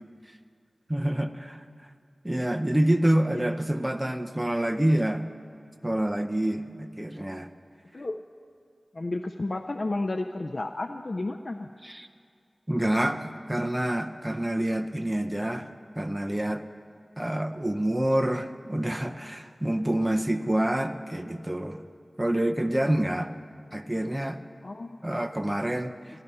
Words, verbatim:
Iya, jadi gitu ada kesempatan sekolah lagi ya sekolah lagi akhirnya. Itu ngambil kesempatan emang dari kerjaan atau gimana? Enggak, karena karena lihat ini aja, karena lihat eh, umur udah mumpung masih kuat kayak gitu. Kalau dari kerjaan enggak, akhirnya Oh, eh, kemarin